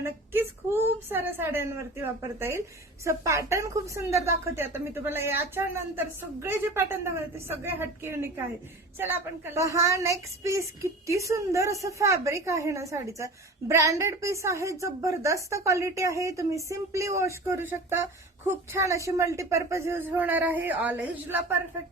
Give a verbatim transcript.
नक्कीच खूप साऱ्या साड्यांवरती वापरता येईल. सो पॅटर्न खूप सुंदर दाखवते. आता मी तुम्हाला याच्या नंतर सगळे जे पॅटर्न दाखवते ते सगळे हटके युनिक आहेत. चला आपण कलर. हा नेक्स्ट पीस किती सुंदर असं फॅब्रिक आहे ना साडीचं. ब्रँडेड पीस आहे, जबरदस्त क्वालिटी आहे. तुम्ही सिम्पली वॉश करू शकता. खूप छान अशी मल्टीपर्पज यूज होणार आहे. ऑल एजला परफेक्ट